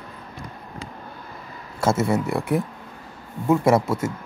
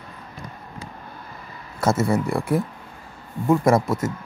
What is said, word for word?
quatre-vingt-deux, ok? Boule per apporter